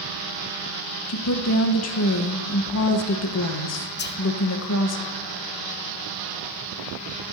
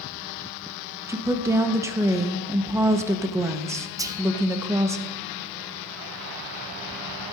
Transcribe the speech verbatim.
She put down the tray and paused at the glass, looking across